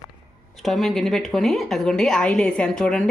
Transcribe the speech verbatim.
Stove మీద గిన్నె పెట్టుకొని అదిగోండి ఆయిల్ వేసాను చూడండి.